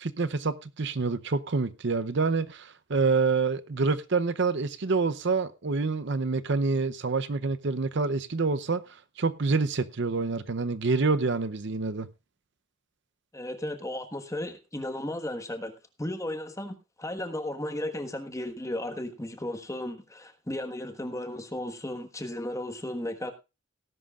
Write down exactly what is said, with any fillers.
fitne fesatlık düşünüyorduk. Çok komikti ya. Bir de hani e, grafikler ne kadar eski de olsa oyun hani mekaniği, savaş mekanikleri ne kadar eski de olsa çok güzel hissettiriyordu oynarken. Hani geriyordu yani bizi yine de. Evet evet, o atmosferi inanılmaz vermişler bak. Bu yıl oynasam halen de ormana girerken insan bir geriliyor. Arkadaki müzik olsun, bir yanda yaratığın bağırması olsun, çizimler olsun, mekan